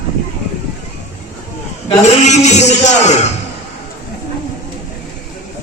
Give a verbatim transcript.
Dari sejarah